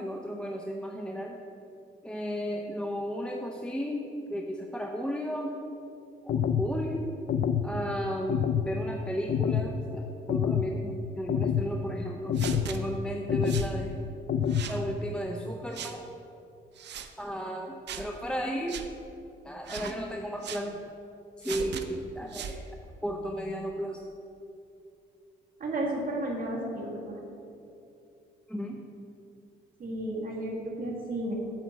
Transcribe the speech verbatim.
otros, bueno, sí es más general. Eh, lo único así, que quizás para julio, julio, um, ver una película, con unos amigos, algún estreno, por ejemplo, tengo en mente ver la, de, la última de Superman, uh, pero para ahí, la verdad que no tengo más planes, sí, a corto, mediano plazo. Ah, la de Superman ya va a salir. Uh-huh. Sí, ayer yo fui al cine